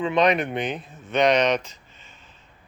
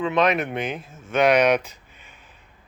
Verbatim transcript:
reminded me that